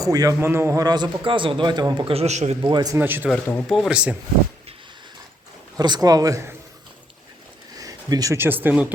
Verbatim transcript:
Я минулого разу показував, давайте вам покажу, що відбувається на четвертому поверсі. Розклали більшу частину